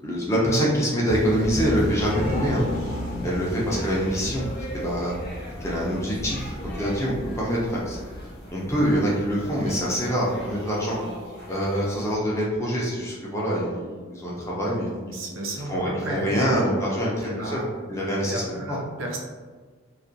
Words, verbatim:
Le la personne qui se met à économiser, elle le fait jamais pour rien. Elle le fait parce qu'elle a une mission, parce qu'elle a, qu'elle a un objectif. Comme tu as dit, on peut pas mettre... Enfin, on peut, il y en a qui le font, mais c'est assez rare de mettre de l'argent euh, sans avoir de réel projet. C'est juste que voilà, ils, ils ont un travail, mais Mais c'est mais ça, ils font, ils font après, rien, donc l'argent il tient tout seul. Il a réinvesti ce là,